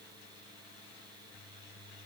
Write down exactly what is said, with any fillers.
(no speech)